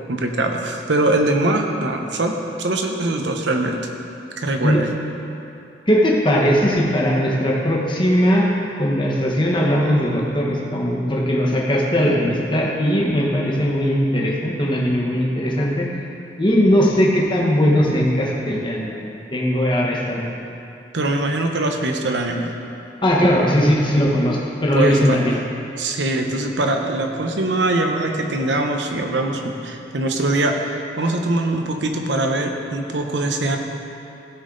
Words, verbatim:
complicado. Pero el de Moa, no, son solo son esos dos realmente que recuerden. ¿Qué te parece si para nuestra próxima conversación hablamos de Doctor Stone? Porque lo sacaste a la lista y me parece muy interesante, un anime muy interesante. Y no sé qué tan bueno sea en castellano. Tengo a estar. Pero me imagino que lo has visto el anime. Ah, claro, sí, sí, sí lo conozco. Pero lo he visto aquí. Sí, entonces para la próxima llamada que tengamos y hablamos de nuestro día, vamos a tomar un poquito para ver un poco de ese anime